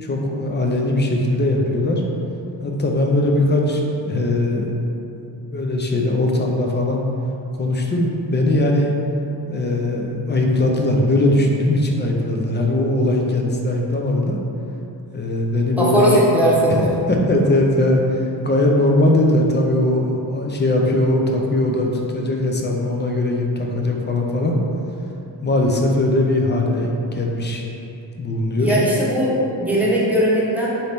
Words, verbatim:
Çok aleni bir şekilde yapıyorlar. Hatta ben böyle birkaç eee, böyle şeyde ortamda falan konuştum. Beni yani eee, ayıpladılar. Böyle düşündüğüm için ayıpladılar. Yani o olayın kendisini ayıplamadılar. Eee, beni Aforoz böyle ettiler seni. evet, evet, yani gayet normal dediler. Tabii o şey yapıyor, o takıyor, o da tutacak hesabını ona göre yiyip takacak falan falan. Maalesef öyle bir hale gelmiş bulunuyor. Ya işte bu gelenek görenekten